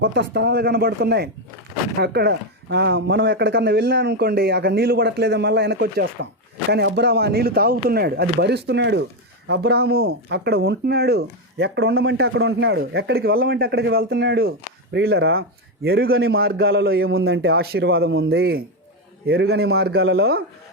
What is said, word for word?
కొత్త స్థలాలు కనబడుతున్నాయి. అక్కడ మనం ఎక్కడికన్నా వెళ్ళినాను అనుకోండి, అక్కడ నీళ్ళు పడట్లేదు, మళ్ళీ వెనక్కి వచ్చేస్తాం. కానీ అబ్రాహాము ఆ నీళ్ళు తాగుతున్నాడు, అది భరిస్తున్నాడు. అబ్రాహాము అక్కడ ఉంటున్నాడు, ఎక్కడ ఉండమంటే అక్కడ ఉంటున్నాడు, ఎక్కడికి వెళ్ళమంటే అక్కడికి వెళ్తున్నాడు. ప్రియులరా, ఎరుగని మార్గాలలో ఏముందంటే ఆశీర్వాదం ఉంది. ఎరుగని మార్గాలలో